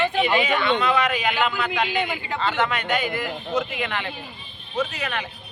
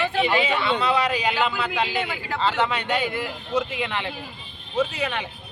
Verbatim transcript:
అమ్మవారు ఎల్లమ్మ తల్లి అర్థమైందా? ఇది పూర్తిగా నాలే పూర్తిగా నాలే